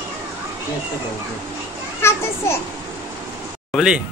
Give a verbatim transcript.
这个它这是。宝贝。